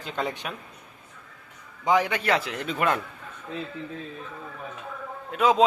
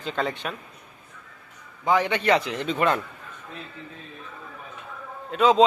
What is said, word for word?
যে কালেকশন ভাই, এটা কি আছে? একটু ঘোরান। এটাও